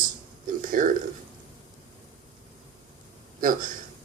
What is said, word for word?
imperative. Now,